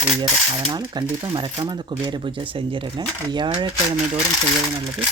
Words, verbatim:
உயரும். அதனால் கண்டிப்பாக மறக்காமல் அந்த குபேர பூஜை செஞ்சுருங்க. வியாழக்கிழமை தோறும் செய்வது நல்லது.